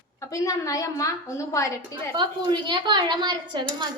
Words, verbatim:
അപ്പൊ ഈ നന്നായി അമ്മ ഒന്ന് വരട്ടി. അപ്പൊ പുഴുങ്ങിയ പഴം അരച്ചതും അത്